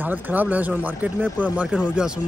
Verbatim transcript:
हालत ख़राब है मार्केट में, पूरा मार्केट हो गया सुन